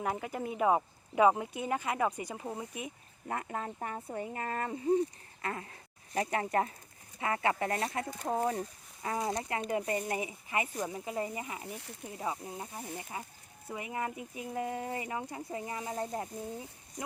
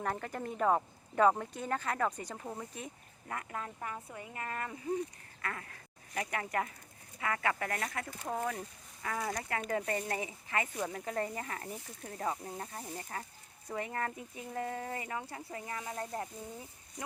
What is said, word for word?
นั้นก็จะมีดอกดอกเมื่อกี้นะคะดอกสีชมพูเมื่อกี้ละลานตาสวยงามอ่ะแล้วจังจะพากลับไปแล้วนะคะทุกคนอ่าแล้วจังเดินไปในท้ายสวนมันก็เลยเนี่ยค่ะอันนี้คือคือดอกหนึ่งนะคะเห็นไหมคะสวยงามจริงๆเลยน้องฉันสวยงามอะไรแบบนี้